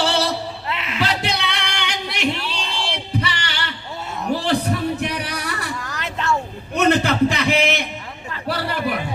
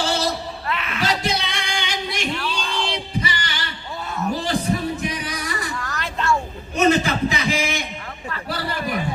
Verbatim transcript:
बदला नहीं था मौसम जरा उन तपता है बराबर